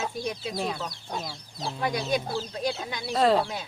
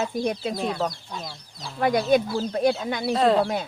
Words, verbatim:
สิเฮ็ดจังซี่บ่แม่นว่าอยากเอ็ดบุญไปเอ็ดอันนั้นนี่สิบ่แม่